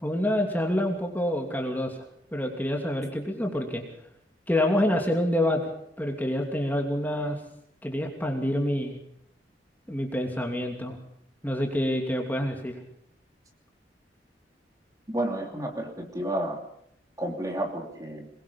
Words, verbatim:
Una charla un poco calurosa, pero quería saber qué piensas porque quedamos en hacer un debate, pero quería tener algunas, quería expandir mi, mi pensamiento. No sé qué, qué me puedas decir. Bueno, es una perspectiva compleja porque